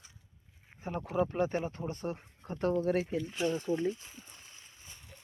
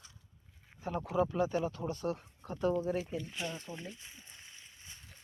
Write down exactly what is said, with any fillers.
त्याला खुरपलं, त्याला थोडंसं खतं वगैरे केलं सोडली.